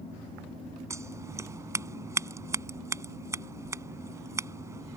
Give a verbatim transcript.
(no speech)